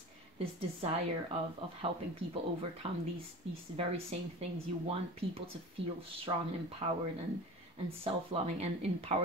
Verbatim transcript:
this desire of, of helping people overcome these, these very same things. You want people to feel strong and empowered and, and self-loving and empowered